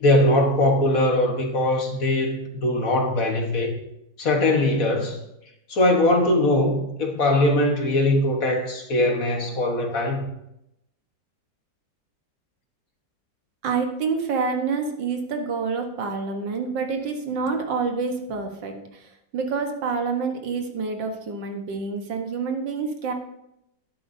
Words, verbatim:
They are not popular or because they do not benefit certain leaders. So I want to know if parliament really protects fairness all the time. I think fairness is the goal of parliament, but it is not always perfect because parliament is made of human beings and human beings can